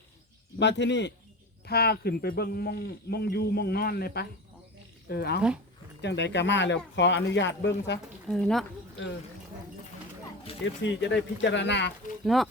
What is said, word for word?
บัดทีนี้พาขึ้นไปเบิ่งมองมองอยู่มองนอนเลยไปเออเอาจังใดก็มาแล้วขออนุญาตเบิ่งซะเออเนาะเออ เอฟ ซี จะได้พิจารณาเนาะ